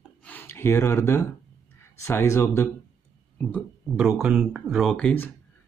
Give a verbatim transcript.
Here are the size of the b broken rock is